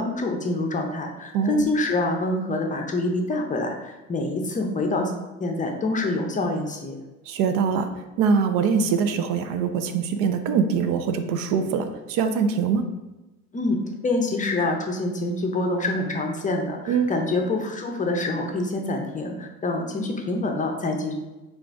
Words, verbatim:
帮助进入状态。分哦，心时啊，温和的把注意力带回来，每一次回到现在都是有效练习。学到了。那我练习的时候呀，如果情绪变得更低落或者不舒服了，需要暂停吗？嗯，练习时啊，出现情绪波动是很常见的，感嗯，觉不舒服的时候可以先暂停，等情绪平稳了再继续。